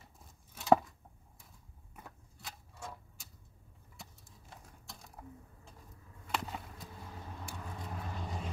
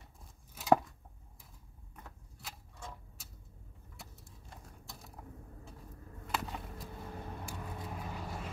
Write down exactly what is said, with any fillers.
(no speech)